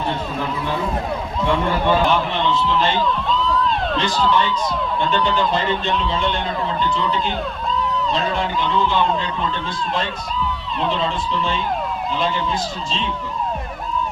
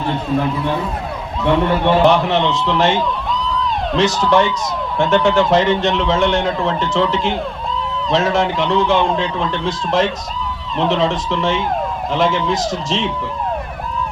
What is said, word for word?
వాహనాలు వస్తున్నాయి. Missed bikes, పెద్ద పెద్ద ఫైర్ ఇంజన్లు వెళ్ళలేనటువంటి చోటికి వెళ్ళడానికి అనువుగా ఉండేటువంటి మిస్డ్ బైక్స్ ముందు నడుస్తున్నాయి. అలాగే మిస్డ్ జీప్